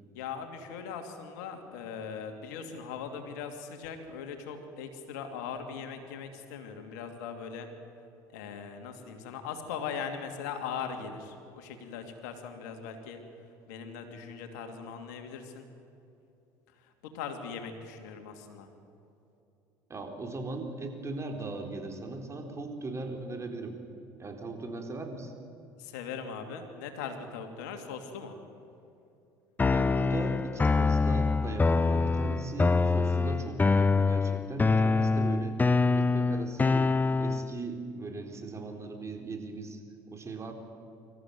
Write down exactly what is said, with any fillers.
Ya abi şöyle aslında eee, biliyorsun havada biraz sıcak, öyle çok ekstra ağır bir yemek yemek istemiyorum. Biraz daha böyle eee, nasıl diyeyim sana, Aspava yani mesela ağır gelir. O şekilde açıklarsam biraz belki benim de düşünce tarzımı anlayabilirsin. Bu tarz bir yemek düşünüyorum aslında. Ya o zaman et döner de ağır gelir sana. Sana tavuk döner önerebilirim. Yani tavuk döner sever misin? Severim abi. Ne tarz bir tavuk döner? Soslu mu? Ya burada iki tarzda da yapıyorlar. Bir tanesi sosludan çok lezzetli gerçekten. Bir tanesi de böyle ekmek arası, eski böyle lise zamanlarımı yediğimiz o şey var.